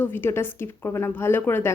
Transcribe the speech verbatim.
তো ভিডিওটা স্কিপ করবে না, ভালো করে দেখো।